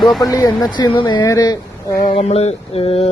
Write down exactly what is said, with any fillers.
കടുവപ്പള്ളി N H നിന്ന് നേരെ നമ്മൾ